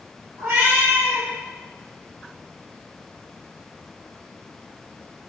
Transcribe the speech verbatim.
(no speech)